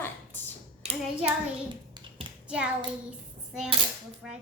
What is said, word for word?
And a jelly, jelly sandwich with red